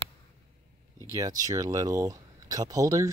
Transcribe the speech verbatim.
You got your little cup holders.